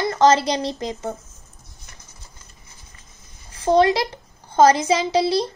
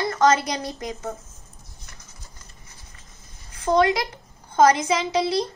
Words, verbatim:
origami paper. Fold it horizontally